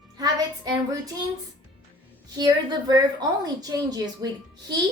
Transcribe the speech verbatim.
habits and routines. Here the verb only changes with he